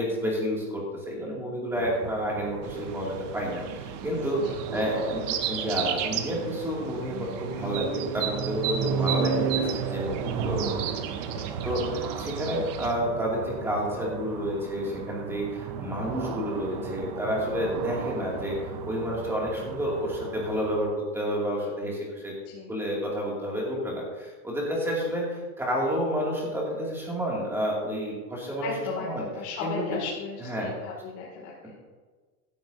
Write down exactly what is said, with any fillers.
বেশি ইউজ করতেছে। এই জন্য মুভিগুলো এখন আর আগের মতো সেই মজাটা পাই না। কিন্তু অ্যা ইয়া ইন্ডিয়ান কিছু মুভি আমার খুব ভালো লাগে। তার মধ্যে হলো যে মালায়ালাম যে মুভিগুলো, তো সেখানে আ তাদের যে কালচারগুলো রয়েছে, সেখানে যে মানুষগুলো রয়েছে, তারা আসলে দেখে না যে ওই মানুষটা অনেক সুন্দর, ওর সাথে ভালো ব্যবহার করতে হবে বা ওর সাথে হেসে খুশে জি। খুলে কথা বলতে হবে, এরকমটা না। ওদের কাছে আসলে কালো মানুষও তাদের কাছে সমান, আ ওই ফর্সা মানুষও একদম, সমান। একদম। কিন্তু সবাইকে কি আসলে হ্যাঁ। সেম ভাবেই দেখে তাকে।